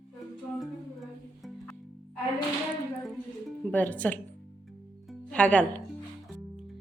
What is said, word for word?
बरं चल हा घाल.